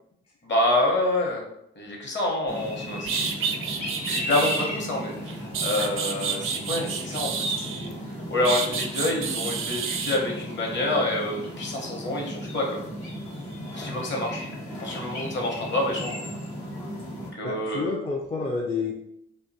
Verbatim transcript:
Bah, ouais, ouais, ouais, il y a que ça, hein, en soi, c'est j'ai plein d'autres trucs comme ça, en fait. Heu, c'est ouais, c'est ça, en fait, c'est ou alors les gars, ils ont été éduqués avec une manière et heu, depuis cinq cents ans, ils changent pas, quoi. Parce qu'ils voient que ça marche. À partir du moment où ça marchera pas, bah, ils changent. Donc Bah, tu heu vois, pour prendre, heu, des